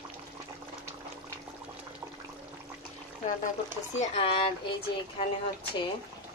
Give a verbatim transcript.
রান্না করতেছি। আর এই যে এখানে হচ্ছে